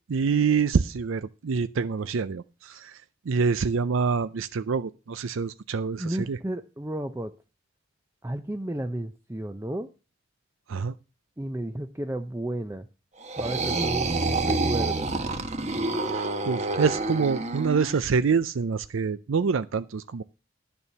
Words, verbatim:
y, ciber, y tecnología, digamos. Y eh, se llama míster Robot. No sé si has escuchado de esa serie. míster Robot. Alguien me la mencionó Ajá. y me dijo que era buena. A ver si recuerdo. Pues es como una de esas series en las que no duran tanto, es como